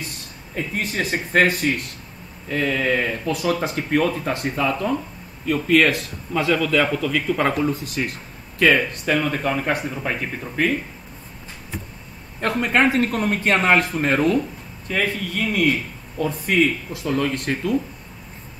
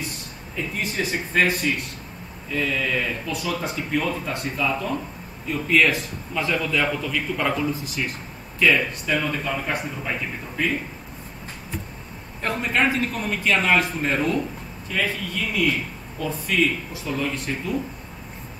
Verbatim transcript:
τις ετήσιες εκθέσεις ε, ποσότητας και ποιότητας υδάτων, οι οποίες μαζεύονται από το δίκτυο παρακολούθησης και στέλνονται κανονικά στην Ευρωπαϊκή Επιτροπή. Έχουμε κάνει την οικονομική ανάλυση του νερού και έχει γίνει ορθή κοστολόγησή του.